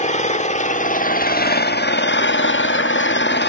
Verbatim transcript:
(no speech)